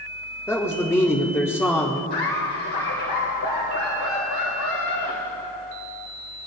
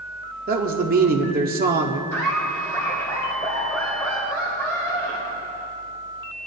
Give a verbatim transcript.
That was the meaning of their song.